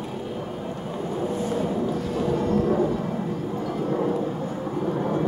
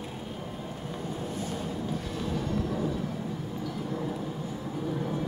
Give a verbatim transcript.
(no speech)